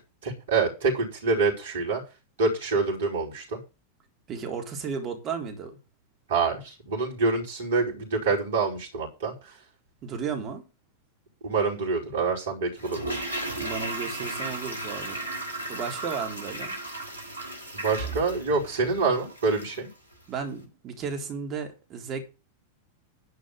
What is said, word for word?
Te evet, tek ultiyle R tuşuyla dört kişi öldürdüğüm olmuştu. Peki orta seviye botlar mıydı o? Hayır. Bunun görüntüsünde video kaydında almıştım hatta. Duruyor mu? Umarım duruyordur. Ararsam belki bulabilirim. Bana bir gösterirsen olur bu arada. Başka var mı böyle? Başka? Yok. Senin var mı böyle bir şey? Ben bir keresinde Zek